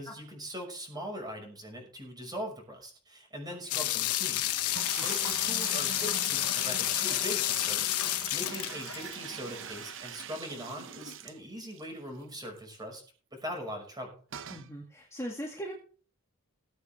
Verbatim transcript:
You can soak smaller items in it to dissolve the rust, and then scrub them clean. But if the tools are big tools that are too big to soak, making a baking soda paste and scrubbing it on is an easy way to remove surface rust without a lot of trouble. Mhm. So is this gonna